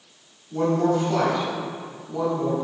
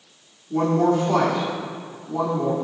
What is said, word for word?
One more fight. One more.